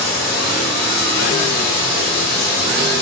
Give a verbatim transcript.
(no speech)